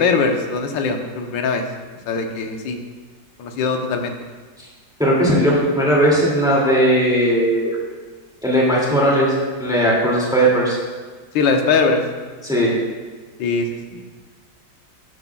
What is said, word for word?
Perverse, ¿dónde salió? Por primera vez. O sea, de que sí, conocido totalmente. Creo que salió por primera vez en la de... El de Miles Morales, la de Across Spider-Verse. Sí, la de Spider-Verse. Sí. Sí, sí, sí.